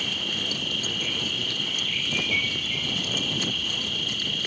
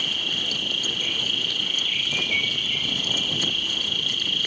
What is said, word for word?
(no speech)